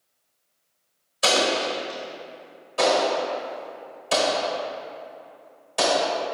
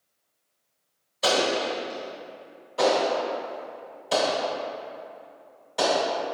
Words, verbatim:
(no speech)